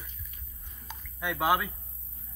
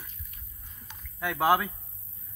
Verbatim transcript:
Hey, Bobby.